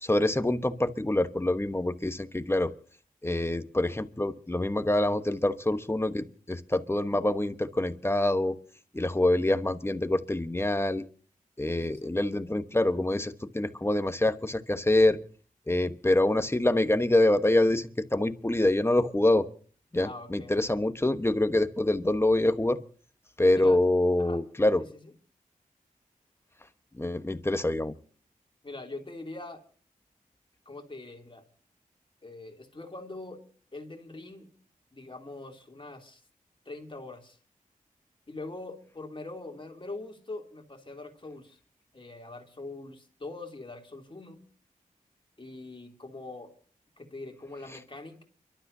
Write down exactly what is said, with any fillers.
sobre ese punto en particular, por lo mismo, porque dicen que, claro, eh, por ejemplo, lo mismo que hablamos del Dark Souls uno, que está todo el mapa muy interconectado y la jugabilidad es más bien de corte lineal. Eh, el Elden Ring, claro, como dices tú, tienes como demasiadas cosas que hacer, eh, pero aún así la mecánica de batalla dicen que está muy pulida. Yo no lo he jugado, ¿ya? Ah, Me ok. interesa mucho, yo creo que después del dos lo voy a jugar, Mira, ajá, pero sí, claro, sí, sí. me, me interesa, digamos. Mira, yo te diría, ¿cómo te diré? Mira, eh, estuve jugando Elden Ring, digamos, unas treinta horas. Y luego, por mero, mero, mero gusto, me pasé a Dark Souls, eh, a Dark Souls dos y a Dark Souls uno. Y como, ¿qué te diré? Como la mecánica.